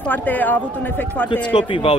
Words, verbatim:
Foarte, a avut un efect foarte... Câți copii v-au